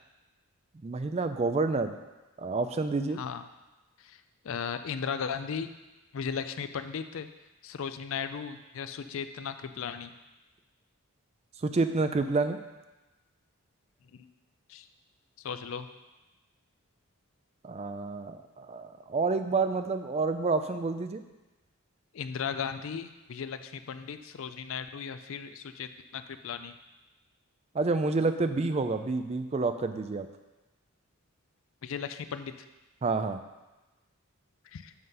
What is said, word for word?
महिला governor, option दीजिए। हाँ। अ, इंदिरा गांधी, विजयलक्ष्मी पंडित, सरोजिनी नायडू या सुचेतना कृपलानी। सुचेतना कृपलानी। हम्म, सोच लो। आ, और एक बार मतलब और एक बार ऑप्शन बोल दीजिए। इंदिरा गांधी, विजयलक्ष्मी पंडित, सरोजिनी नायडू या फिर सुचेतना कृपलानी। अच्छा, मुझे लगता है बी होगा, बी बी को लॉक कर दीजिए आप। विजयलक्ष्मी पंडित। हाँ हाँ।